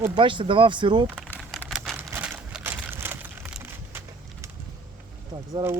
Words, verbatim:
От бачите, давав сироп. Так, зараз